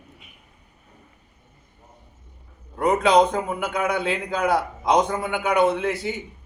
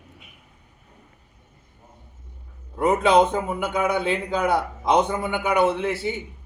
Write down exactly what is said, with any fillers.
రోడ్ల అవసరం ఉన్న కాడ లేని కాడ అవసరం ఉన్న కాడ వదిలేసి